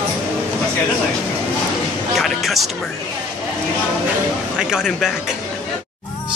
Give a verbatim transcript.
Masih ada nggak? Got a customer. I got him back.